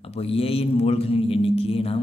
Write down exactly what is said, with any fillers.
அப்போ ஏயின் மோல்களின் எண்ணிக்கையை நாம்